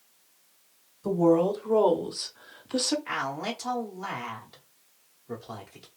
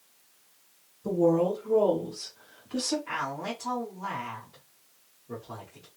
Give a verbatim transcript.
The world rolls. The sur- A little lad, replied the king.